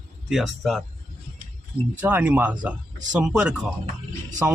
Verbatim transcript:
ते असतात. तुमचा आणि माझा संपर्क व्हावा.